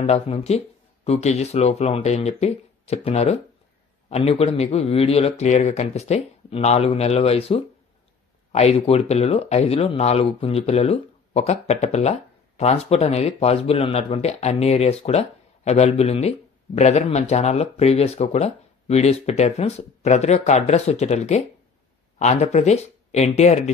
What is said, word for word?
And half నుంచి two kgs లోపల ఉంటాయని చెప్పి చెప్తున్నారు. అన్నీ కూడా మీకు వీడియోలో క్లియర్గా కనిపిస్తాయి. నాలుగు నెలల వయసు, ఐదు కోడి పిల్లలు, ఐదులో నాలుగు పుంజు పిల్లలు, ఒక పెట్టపిల్ల. ట్రాన్స్పోర్ట్ అనేది పాసిబుల్ ఉన్నటువంటి అన్ని ఏరియాస్ కూడా అవైలబుల్ ఉంది. బ్రదర్ మన ఛానల్లో ప్రీవియస్గా కూడా వీడియోస్ పెట్టారు ఫ్రెండ్స్. బ్రదర్ యొక్క అడ్రస్ వచ్చేటప్పటికి ఆంధ్రప్రదేశ్ ఎన్టీఆర్